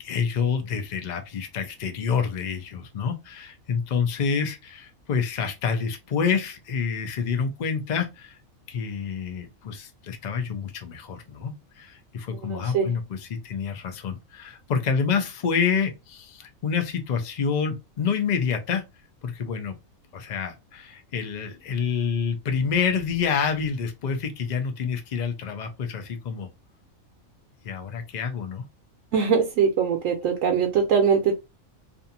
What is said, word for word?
ellos desde la vista exterior de ellos, ¿no? Entonces, pues hasta después eh, se dieron cuenta que pues estaba yo mucho mejor, ¿no? Y fue como, No ah, sé. bueno, pues sí, tenías razón. Porque además fue una situación no inmediata, porque bueno, o sea, el, el primer día hábil después de que ya no tienes que ir al trabajo es así como, ¿y ahora qué hago, no? Sí, como que to cambió totalmente